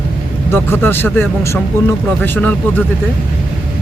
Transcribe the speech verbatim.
দক্ষতার সাথে এবং সম্পূর্ণ প্রফেশনাল পদ্ধতিতে